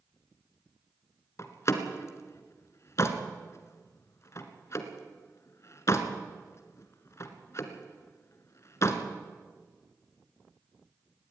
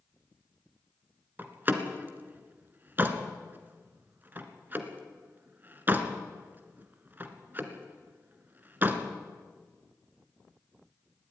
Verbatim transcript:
(no speech)